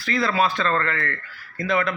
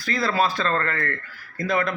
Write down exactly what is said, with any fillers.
Sridhar master அவர்கள் இந்த வட்டம்